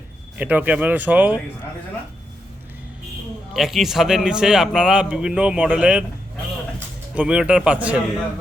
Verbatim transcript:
এটাও ক্যামেরা সহ। একই ছাদের নিচে আপনারা বিভিন্ন মডেলের কম্পিউটার পাচ্ছেন।